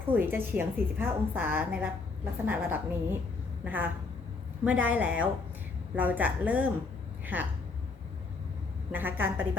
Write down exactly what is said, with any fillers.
ขุยจะเฉียงสี่สิบห้าองศาในลักษณะระดับนี้นะคะเมื่อได้แล้วเราจะเริ่มหัดนะคะการปฏิบัติ